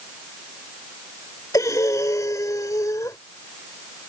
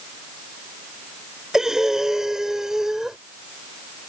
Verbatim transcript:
(no speech)